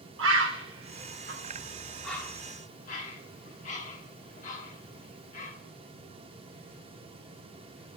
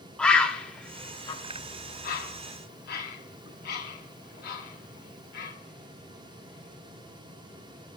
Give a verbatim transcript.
(no speech)